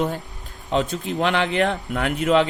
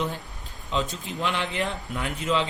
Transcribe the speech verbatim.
है और चूंकि वन आ गया नाइन जीरो आ गया